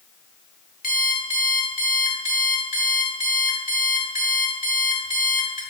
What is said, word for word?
(no speech)